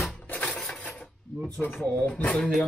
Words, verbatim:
Nødt til at få ordnet det her